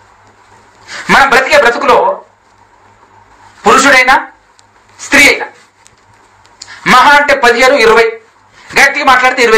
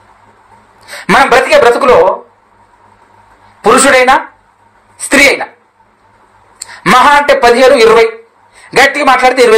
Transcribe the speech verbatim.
మనం బ్రతికే బ్రతుకులో పురుషుడైనా స్త్రీ అయినా మహా అంటే పదిహేను ఇరవై, గట్టిగా మాట్లాడితే ఇరవై